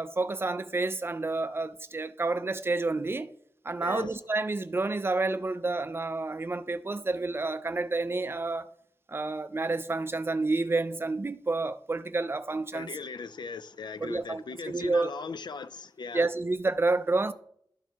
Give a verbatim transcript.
focus on the face and uh, uh, sta- covering the stage only. And now this time is drone is available. The uh, human peoples that will uh, conduct any uh, uh, marriage functions and events and big po- political uh, functions. Political leaders, yes, yeah, I agree with Political that. We functions, can see the video. long shots. Yeah, Yes, use the dro- drones